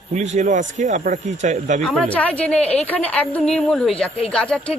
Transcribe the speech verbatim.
Police এলো আজকে, আপনারা কি দাবি করলেন? আমরা চাই যে এখানে একদম নির্মূল হয়ে যাক এই গাঁজার থেকে।